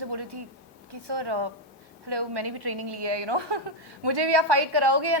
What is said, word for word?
तो बोल रही थी कि सर हेलो मैंने भी ट्रेनिंग ली है यू नो मुझे भी आप फाइट कराओगे या